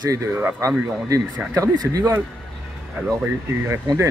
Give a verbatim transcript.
De Abraham lui ont dit, mais c'est interdit, c'est du vol. Alors il répondait,